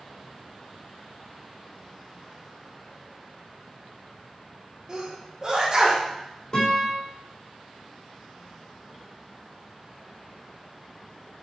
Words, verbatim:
(no speech)